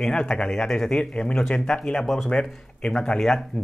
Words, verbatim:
en alta calidad, es decir, en mil ochenta, y la podemos ver en una calidad